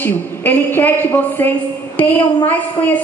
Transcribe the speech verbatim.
Ele quer que vocês tenham mais conhecimento